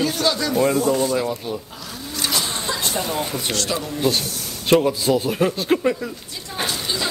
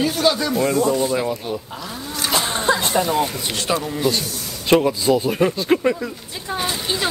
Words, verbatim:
水が全部。おめでとうございます。下の下の水。正月早々よろしくお願いします。